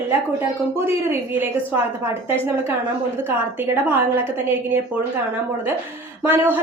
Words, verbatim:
എല്ലാ കൂട്ടുകാർക്കും പുതിയൊരു റിവ്യൂയിലേക്ക് സ്വാഗതം. അടുത്ത ആഴ്ച നമ്മൾ കാണാൻ പോകുന്നത് കാർത്തികയുടെ ഭാഗങ്ങളൊക്കെ തന്നെ ആയിരിക്കും എപ്പോഴും കാണാൻ പോകുന്നത്. മനോഹർ